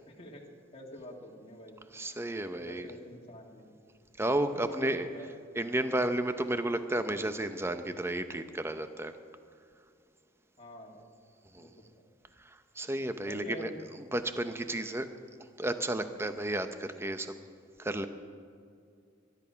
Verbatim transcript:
ऐसे बात होती है भाई। सही है भाई। आओ अपने इंडियन फैमिली में तो मेरे को लगता है हमेशा से इंसान की तरह ही ट्रीट करा जाता है। सही है भाई, लेकिन बचपन की चीजें अच्छा लगता है भाई याद करके, ये सब कर ले।